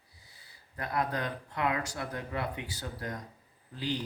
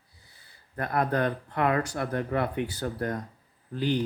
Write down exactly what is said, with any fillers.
the other parts, other graphics of the leaf.